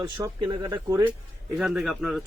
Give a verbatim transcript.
সব কেনাকাটা করে এখান থেকে আপনারা